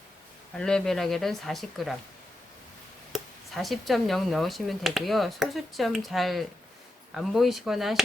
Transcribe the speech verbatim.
알로에베라 겔은 사십 그램. 사십 점 영 넣으시면 되고요. 소수점 잘 안 보이시거나